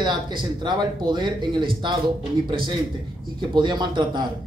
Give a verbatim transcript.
que se entraba el poder en el Estado omnipresente y que podía maltratar.